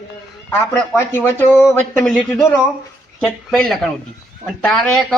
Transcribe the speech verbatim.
આપણે ઓછી વચ્ચો વચ્ચે તમે લીટી દોરો કે પહેલા કણ ઉઠી અને તારે